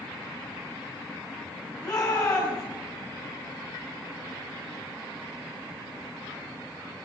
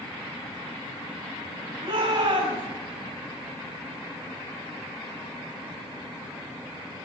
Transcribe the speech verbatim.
(no speech)